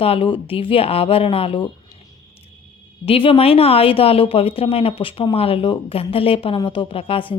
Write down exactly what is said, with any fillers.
వస్త్రాలు, దివ్య ఆభరణాలు, దివ్యమైన ఆయుధాలు, పవిత్రమైన పుష్పమాలలు, గంధలేపనముతో ప్రకాశించే